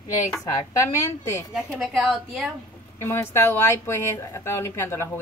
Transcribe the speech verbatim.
Exactamente. Ya que me he quedado tiempo. Hemos estado ahí, pues he estado limpiando la juguete.